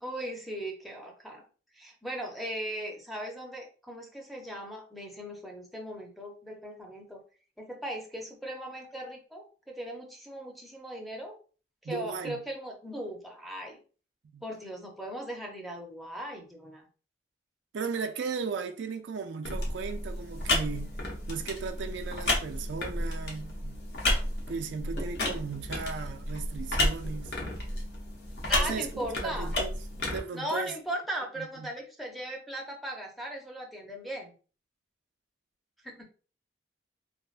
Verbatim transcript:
Uy, sí, qué bacán. Bueno, eh, ¿sabes dónde? ¿Cómo es que se llama? Ve, se me fue en este momento del pensamiento. Este país que es supremamente rico, que tiene muchísimo, muchísimo dinero, que va- Dubái. creo que el mu- Dubái. Por Dios, no podemos dejar de ir a Dubái, Jonah. Pero mira que de Dubái tienen como mucho cuento, como que no es que traten bien a las personas, que siempre tienen como muchas restricciones. No Ah, sé, no es como que la importa. gente de pronto No, no es... importa, pero con tal de que usted lleve plata para gastar, eso lo atienden bien.